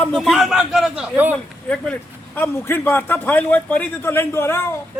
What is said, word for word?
એક મિનિટ, આ મુખીન ભારતા ફાઇલ હોય ફરીથી તો લઈને દોરાવો.